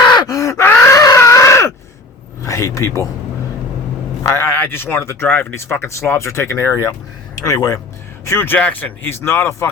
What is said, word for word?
I hate people. I, I just wanted to drive, and these fucking slobs are taking the area. Anyway, Hugh Jackson, he's not a fucking